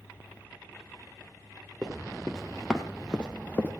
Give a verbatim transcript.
(no speech)